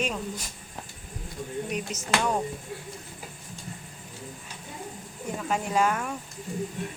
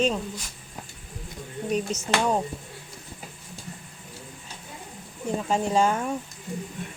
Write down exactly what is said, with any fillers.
Baby Snow. Yan ang kanilang